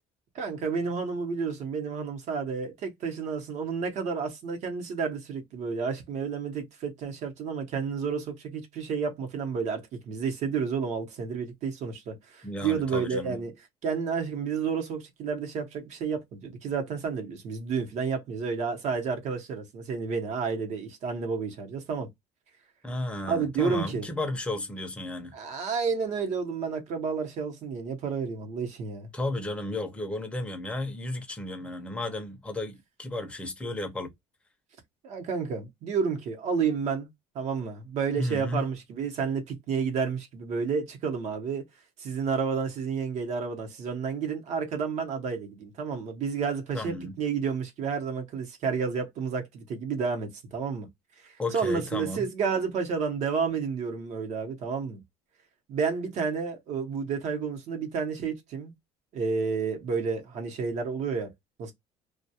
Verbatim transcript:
Kanka benim hanımı biliyorsun. Benim hanım sade. Tek taşınasın. Onun ne kadar aslında kendisi derdi sürekli böyle. Aşkım evlenme teklif edeceksin şey yapacaksın ama kendini zora sokacak hiçbir şey yapma falan böyle. Artık ikimiz de hissediyoruz oğlum. Altı senedir birlikteyiz sonuçta. Yani Diyordu tabii böyle canım. yani. Kendini aşkım bizi zora sokacak ileride şey yapacak bir şey yapma diyordu. Ki zaten sen de biliyorsun. Biz düğün falan yapmayız. Öyle sadece arkadaşlar arasında. Seni beni ailede işte anne babayı çağıracağız. Tamam. Ha, Abi diyorum tamam. ki Kibar bir şey olsun diyorsun yani. aynen öyle oğlum ben akrabalar şey alsın diye. Niye para vereyim Allah için ya. Tabii canım, yok yok onu demiyorum ya. Yüzük için diyorum ben anne. Madem ada kibar bir şey istiyor öyle yapalım. Ya kanka diyorum ki alayım ben tamam mı? Böyle şey Hı. yaparmış gibi senle pikniğe gidermiş gibi böyle çıkalım abi. Sizin arabadan sizin yengeyle arabadan siz önden gidin. Arkadan ben adayla gideyim tamam mı? Biz Gazipaşa'ya Tamam. pikniğe gidiyormuş gibi her zaman klasik her yaz yaptığımız aktivite gibi devam etsin tamam mı? Okey, Sonrasında tamam. siz Gazipaşa'dan devam edin diyorum öyle abi tamam mı? Ben bir tane e, bu detay konusunda bir tane şey tutayım. Ee, böyle hani şeyler oluyor ya.